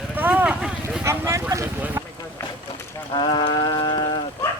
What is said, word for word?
ก็อันนั้นมัน